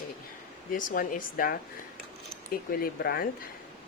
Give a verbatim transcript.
Okay. This one is the Equilibrant